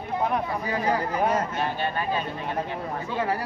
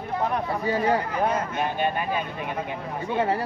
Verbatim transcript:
Panas, kasihan ya. Enggak nanya, ibu kan nanya.